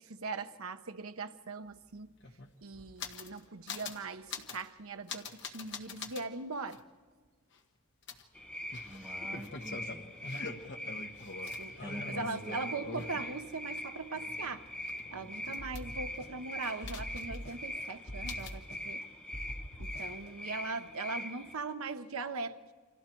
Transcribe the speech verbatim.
fizeram essa segregação, assim, e não podia mais ficar quem era de outra etnia, eles vieram embora. Mas ela, ela voltou pra Rússia, mas só pra passear. Ela nunca mais voltou pra morar. Hoje ela tem oitenta e sete anos, ela vai fazer. Então, e ela, ela não fala mais o dialeto.